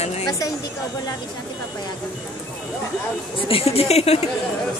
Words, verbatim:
Basta hindi ka overlagi siya, papayagan ka.